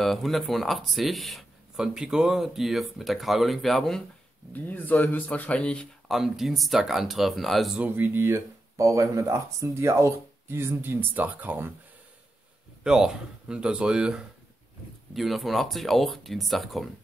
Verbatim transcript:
hundertfünfundachtzig von Pico, die mit der Cargolink-Werbung, die soll höchstwahrscheinlich am Dienstag antreffen, also so wie die Baureihe hundertachtzehn, die auch diesen Dienstag kam. Ja, und da soll die hundertfünfundachtzig auch Dienstag kommen.